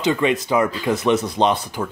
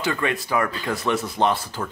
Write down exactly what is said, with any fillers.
to a great start because Liz has lost the tortilla.